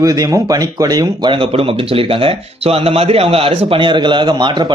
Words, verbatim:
ஊதியமும் பணிக்கொடையும் வழங்கப்படும் அப்படின்னு சொல்லியிருக்காங்க. ஸோ அந்த மாதிரி அவங்க அரசு பணியாளர்களாக மாற்றப்பட